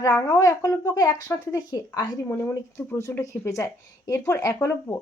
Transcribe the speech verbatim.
রাঙা ও একলব্যকে একসাথে দেখে আহিরি মনে মনে কিন্তু প্রচণ্ড ক্ষেপে যায়। এরপর একলব্য